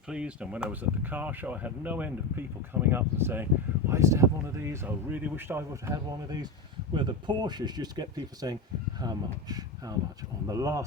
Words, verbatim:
pleased, and when I was at the car show I had no end of people coming up and saying, I used to have one of these, I really wished I would have had one of these, where the Porsches just get people saying, how much, how much, on the last